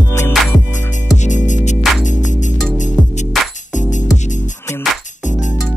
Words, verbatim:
(no speech)